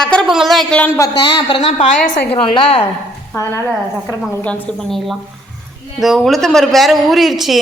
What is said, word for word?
சக்கரை பொங்கல் தான் வைக்கலான்னு பார்த்தேன், அப்புறம் தான் பாயாசம் வைக்கிறோம்ல, அதனால் சக்கரை பொங்கல் கேன்சல் பண்ணிடலாம். இந்த உளுத்தம்பருப்பு வேறு ஊறிடுச்சு.